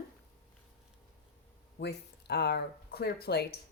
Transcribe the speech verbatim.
with our clear plate